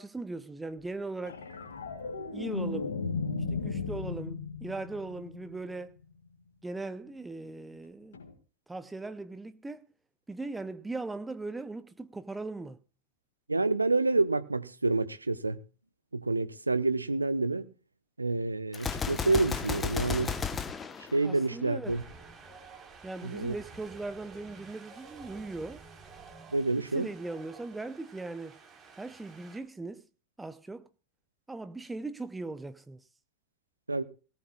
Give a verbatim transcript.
mı diyorsunuz? Yani genel olarak iyi olalım, işte güçlü olalım, iradeli olalım gibi böyle genel e, tavsiyelerle birlikte bir de yani bir alanda böyle onu tutup koparalım mı? Yani ben öyle de bakmak istiyorum açıkçası bu konuya, kişisel gelişimden de mi? Ee, Aslında evet. Yani bu bizim eski hocalardan birinin birine de uyuyor. Lisedeydi yanılmıyorsam derdik yani her şeyi bileceksiniz az çok ama bir şeyde çok iyi olacaksınız. Tabii.